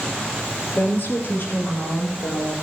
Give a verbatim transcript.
Then switch to strong arm.